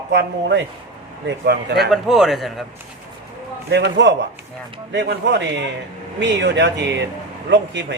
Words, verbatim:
ก้อนมูเลยเลขกองเลขวันพ่อเลยสิครับเลขวันพ่อบ่เลขวันพ่อนี่มีอยู่เดี๋ยวจีลงคลิปให้